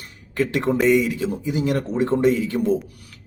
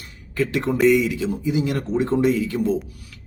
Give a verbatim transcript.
കിട്ടിക്കൊണ്ടേയിരിക്കുന്നു. ഇതിങ്ങനെ കൂടിക്കൊണ്ടേയിരിക്കുമ്പോൾ